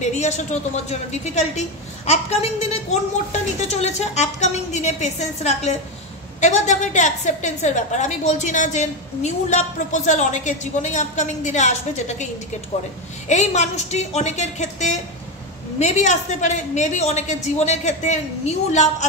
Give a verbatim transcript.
বেরিয়ে আসাটাও তোমার জন্য ডিফিকাল্টি। আপকামিং দিনে কোন মোডটা নিতে চলেছে, আপকামিং দিনে পেশেন্স রাখলে। এবার দেখো এটা অ্যাকসেপ্টেন্সের ব্যাপার। আমি বলছি না যে নিউ লাভ প্রপোজাল অনেকের জীবনেই আপকামিং দিনে আসবে, যেটাকে ইন্ডিকেট করে এই মানুষটি অনেকের ক্ষেত্রে মেবি আসতে পারে, মেবি অনেকের জীবনের ক্ষেত্রে নিউ লাভ